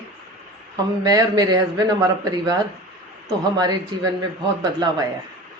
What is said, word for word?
हम मैं और मेरे हस्बैंड, हमारा परिवार, तो हमारे जीवन में बहुत बदलाव आया है।